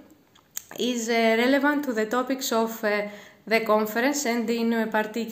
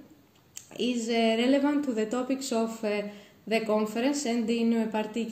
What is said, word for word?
is uh, relevant to the topics of uh, the conference, and in particular